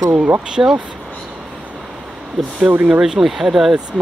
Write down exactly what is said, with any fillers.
rock shelf. The building originally had a